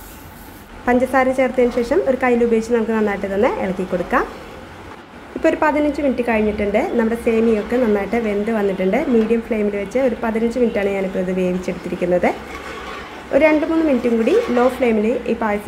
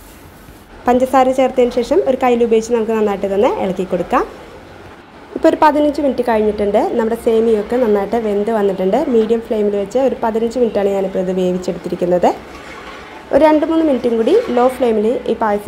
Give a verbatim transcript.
പഞ്ചസാര ചേർത്തതിന് ശേഷം ഒരു കയ്യിൽ ഉപയോഗിച്ച് നമുക്ക് നന്നായിട്ട് തന്നെ ഇളക്കി കൊടുക്കാം. ഇപ്പോൾ ഒരു പതിനഞ്ച് മിനിറ്റ് കഴിഞ്ഞിട്ടുണ്ട്. നമ്മുടെ സേമിയൊക്കെ നന്നായിട്ട് വെന്ത് വന്നിട്ടുണ്ട്. മീഡിയം ഫ്ലെയിമിൽ വെച്ച് ഒരു പതിനഞ്ച് മിനിറ്റാണ് ഞാനിപ്പോൾ ഇത് വേവിച്ചെടുത്തിരിക്കുന്നത്. ഒരു രണ്ട് മൂന്ന് മിനിറ്റും കൂടി ലോ ഫ്ലെയിമിൽ ഈ പായസം